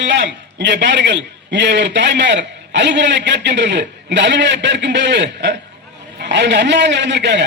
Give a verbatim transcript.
இங்கே பாருங்கள், இங்கே ஒரு தாய்மார் அழுகுரலை கேட்கின்றது. இந்த அழுகுரலை கேட்கும் போது அவங்க அம்மாங்க வந்திருக்காங்க.